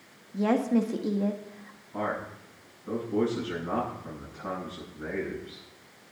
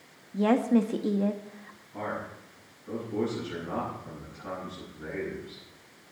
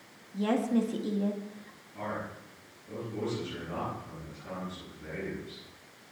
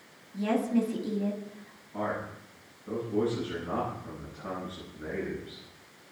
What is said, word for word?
Yes, Missy Edith. Mark, those voices are not from the tongues of natives.